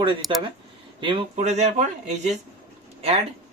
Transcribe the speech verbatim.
করে দিতে হবে। রিমুভ করে দেওয়ার পর এই যে অ্যাড